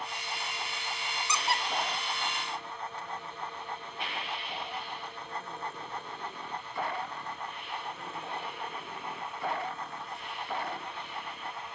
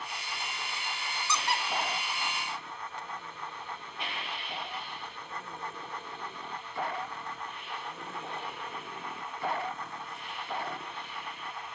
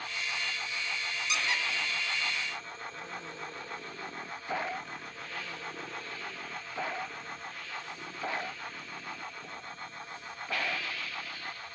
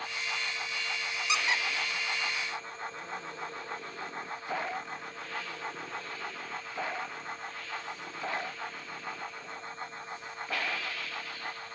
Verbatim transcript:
(no speech)